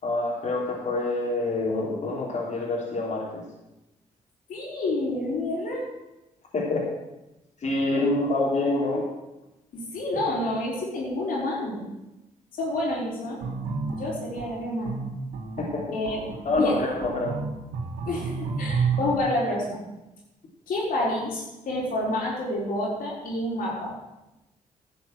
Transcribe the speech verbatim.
Ah, creo que fue uno Gabriel García Márquez. Sí, mira. Sí, más bien, ¿no? Sí, no, no existe ninguna mano. Sos bueno en eso, ¿eh? Yo sería Gabriel Márquez. Eh, No, no bien, creo, no creo. vamos para la próxima. ¿Qué país tiene formato de bota y un mapa?